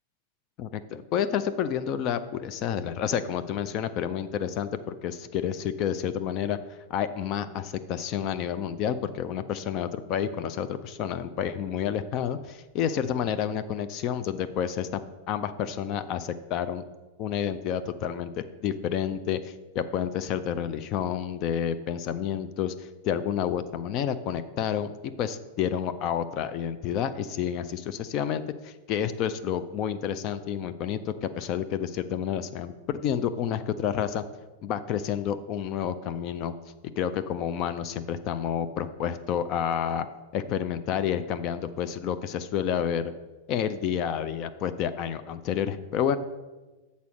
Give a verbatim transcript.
Correcto. Puede estarse perdiendo la pureza de la raza, como tú mencionas, pero es muy interesante porque es- quiere decir que de cierta manera hay más aceptación a nivel mundial porque una persona de otro país conoce a otra persona de un país muy alejado y de cierta manera hay una conexión donde pues estas ambas personas aceptaron una identidad totalmente diferente, ya pueden ser de religión, de pensamientos, de alguna u otra manera, conectaron y pues dieron a otra identidad y siguen así sucesivamente que esto es lo muy interesante y muy bonito, que a pesar de que de cierta manera se van perdiendo unas que otras razas, va creciendo un nuevo camino y creo que como humanos siempre estamos propuestos a experimentar y ir cambiando pues lo que se suele ver en el día a día pues de años anteriores. Pero bueno.